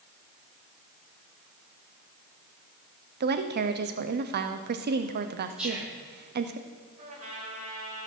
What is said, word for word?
The wedding carriages were in the file proceeding toward the Bastille, and